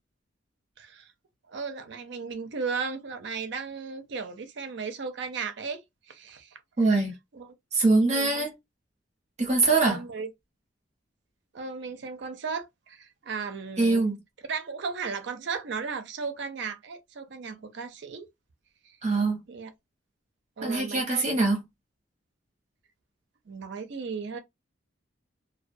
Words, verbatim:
Ờ, dạo này mình bình thường, dạo này đang, kiểu, đi xem mấy show ca nhạc ấy. Uầy, Một sướng ừ, thế. Đi concert ờ, à? mới ờ, mình xem concert. À, Yêu. thực ra cũng không hẳn là concert, nó là show ca nhạc ấy, show ca nhạc của ca sĩ. Ờ, Thì, à, bạn ờ, hay mấy nghe ca ca sĩ nào? nói thì hơi